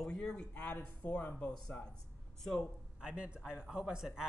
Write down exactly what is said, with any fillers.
Over here, we added four on both sides. So I meant, I hope I said add.